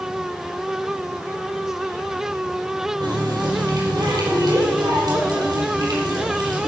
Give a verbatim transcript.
(no speech)